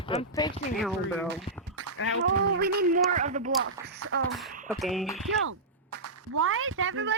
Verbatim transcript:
I'm fixing it for bro. Oh, we need more of the blocks. Oh. Okay. Yo, why is everybody